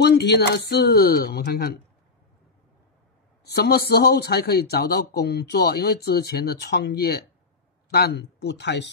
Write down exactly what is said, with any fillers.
问题呢是我们看看什么时候才可以找到工作，因为之前的创业但不太